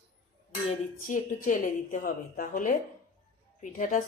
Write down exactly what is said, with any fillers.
দিয়ে দিচ্ছি, একটু চেলে দিতে হবে, তাহলে পিঠাটা